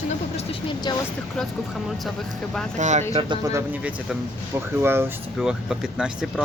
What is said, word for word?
No po prostu śmierdziało z tych klocków hamulcowych chyba. Tak, tak prawdopodobnie wiecie, tam pochyłość była chyba piętnaście procent.